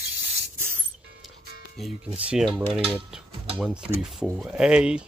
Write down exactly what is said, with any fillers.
You can see I'm running it one thirty-four A.